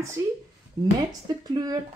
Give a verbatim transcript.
met de kleur